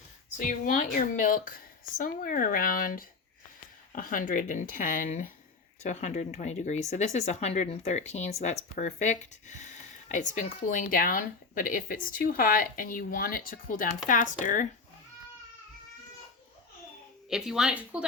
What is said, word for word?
So you want your milk somewhere around one hundred ten to one hundred twenty degrees. So this is one hundred thirteen, so that's perfect. It's been cooling down, but if it's too hot and you want it to cool down faster, if you want it to cool down